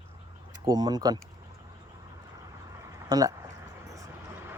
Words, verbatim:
กลุ่มมันก่อนนั่นแหละ